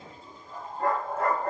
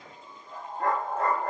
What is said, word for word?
(no speech)